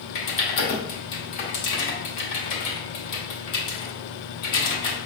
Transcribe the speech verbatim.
(no speech)